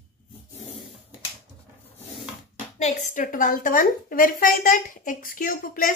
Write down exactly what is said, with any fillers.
Next, twelfth one. Verify that x cube plus